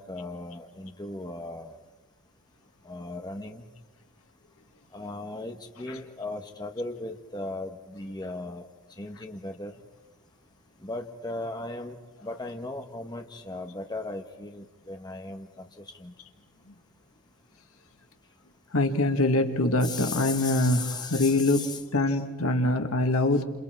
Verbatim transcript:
uh, into uh, uh, running. Uh, it's been a struggle with uh, the uh, changing weather, but uh, I am but I know how much uh, better I feel when I am consistent. I can relate to that. I'm a reluctant runner. I love